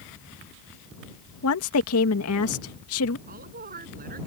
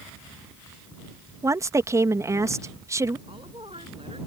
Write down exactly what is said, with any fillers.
Once they came and asked, should we...